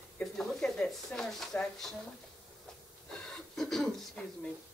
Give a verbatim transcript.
If you look at that center section, excuse me,